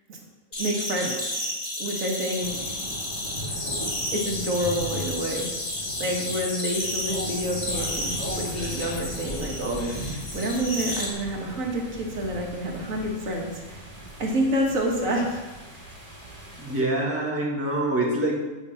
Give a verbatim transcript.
make friends, which I think is adorable in a way. Like, when they show this video of him when he was younger saying, like, oh, when I'm older, I'm going to have a hundred kids so that I can have a hundred friends. I think that's so sad. Yeah, I know. It's like